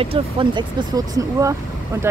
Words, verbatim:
Heute von sechs bis vierzehn Uhr und